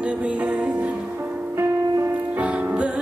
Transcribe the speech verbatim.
never end.